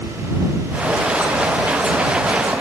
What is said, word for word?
(no speech)